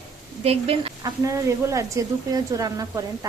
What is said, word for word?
দেখবেন আপনারা রেগুলার যে দু পেঁয়াজও রান্না করেন